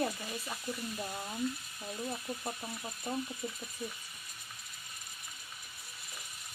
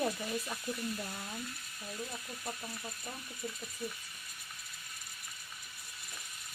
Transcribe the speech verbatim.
Ya guys, aku rendam lalu aku potong-potong kecil-kecil.